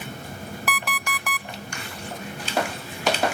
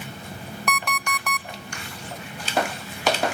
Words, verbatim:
(no speech)